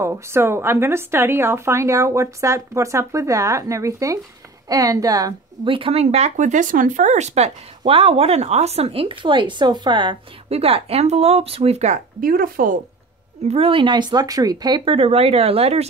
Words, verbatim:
So I'm going to study. I'll find out what's that, what's up with that and everything. And uh, we coming back with this one first. But wow, what an awesome ink flight so far. We've got envelopes. We've got beautiful, really nice luxury paper to write our letters